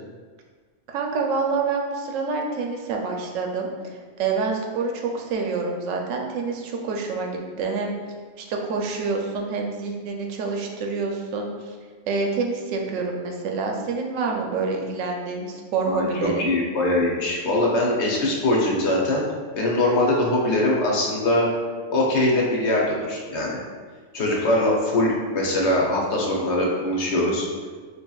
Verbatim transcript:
Kanka valla ben bu sıralar tenise başladım. Ee, ben sporu çok seviyorum zaten. Tenis çok hoşuma gitti. Hem işte koşuyorsun hem zihnini çalıştırıyorsun. Ee, tenis yapıyorum mesela. Senin var mı böyle ilgilendiğin spor Aa, çok hobilerin? iyi, bayağı iyiymiş. Valla ben eski sporcuyum zaten. Benim normalde de hobilerim aslında okey ile bilardodur. Yani çocuklarla full mesela hafta sonları buluşuyoruz.